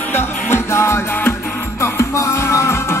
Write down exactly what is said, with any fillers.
tak may daya, tak